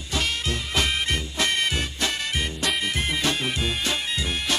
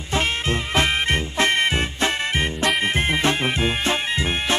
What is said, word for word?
(no speech)